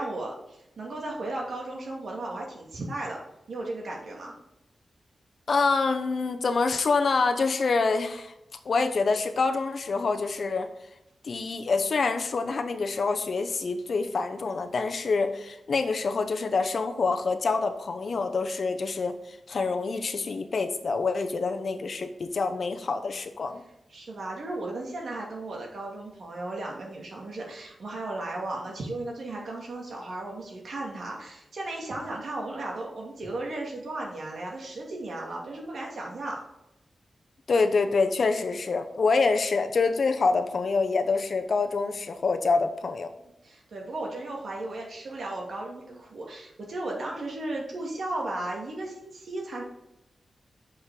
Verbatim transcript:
让我能够再回到高中生活的话，我还挺期待的。你有这个感觉吗？嗯，怎么说呢？就是我也觉得是高中时候，就是第一，呃，虽然说他那个时候学习最繁重的，但是那个时候就是的生活和交的朋友都是就是很容易持续一辈子的。我也觉得那个是比较美好的时光。是吧？就是我跟现在还跟我的高中朋友两个女生，就是我们还有来往的。其中一个最近还刚生了小孩儿，我们一起去看她。现在一想想看，我们俩都我们几个都认识多少年了呀？都十几年了，真是不敢想象。对对对，确实是我也是，就是最好的朋友也都是高中时候交的朋友。对，不过我真又怀疑我也吃不了我高中那个苦。我记得我当时是住校吧，一个星期才